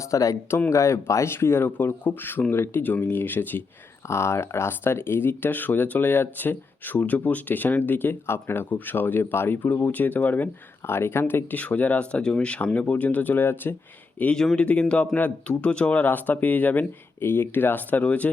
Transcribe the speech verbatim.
রাস্তার একদম গায়ে বাইশ বিঘার ওপর খুব সুন্দর একটি জমি নিয়ে এসেছি। আর রাস্তার এই দিকটা সোজা চলে যাচ্ছে সূর্যপুর স্টেশনের দিকে। আপনারা খুব সহজে বারুইপুরে পৌঁছে যেতে পারবেন। আর এখান থেকে একটি সোজা রাস্তা জমির সামনে পর্যন্ত চলে যাচ্ছে। এই জমিটিতে কিন্তু আপনারা দুটো চওড়া রাস্তা পেয়ে যাবেন। এই একটি রাস্তা রয়েছে,